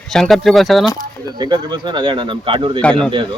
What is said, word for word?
Shankar triple seven Shankar triple seven ಅದೇ ಅಣ್ಣ ನಮ್ಮ ಕಾಡ್ನೂರ್ದು ಅದು